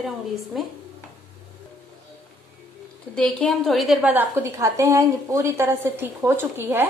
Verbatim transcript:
रहूंगी इसमें। तो देखिए हम थोड़ी देर बाद आपको दिखाते हैं, ये पूरी तरह से ठीक हो चुकी है।